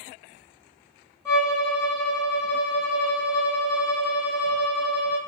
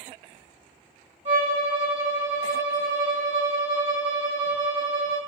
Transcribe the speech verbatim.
(no speech)